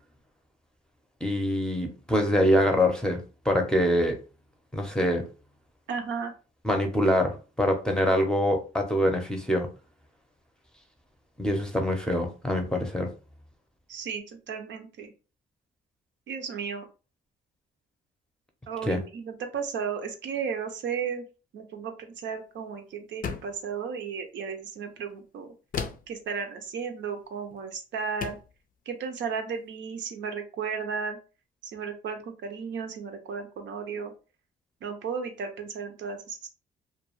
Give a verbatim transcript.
y pues de ahí agarrarse para que, no sé, Ajá. manipular para obtener algo a tu beneficio. Y eso está muy feo, a mi parecer. Sí, totalmente. Dios mío. Ay, ¿Qué? ¿y no te ha pasado? Es que, no sé, me pongo a pensar como en gente de mi pasado y, y a veces me pregunto qué estarán haciendo, cómo están, qué pensarán de mí, si me recuerdan, si me recuerdan con cariño, si me recuerdan con odio. No puedo evitar pensar en todas esas.